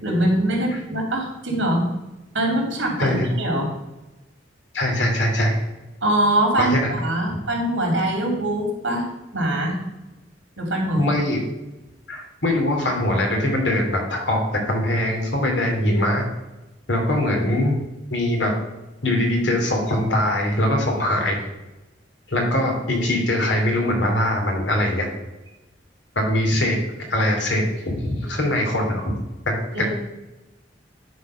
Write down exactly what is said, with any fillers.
หรือมันไม่ได้อ๋อจริงเหรออันนั้นมันฉากเปิดใช่เหรอใช่ใช่ใช่ใช่อ๋อฟันหัวฟันหัวไดโยบูฟปะหมาหรือฟันหัวไม่ไม่รู้ว่าฟันหัวอะไรเลยที่มันเดินแบบออกจากกำแพงเข้าไปในหิมะแล้วก็เหมือนมีแบบอยู่ดีๆเจอศพคนตายแล้วก็ศพหายแล้วก็อีกทีเจอใครไม่รู้เหมือนมาล่ามันอะไรอย่างเงี้ยแบบมีเศษอะไรเศษเครื่องในคนแบบ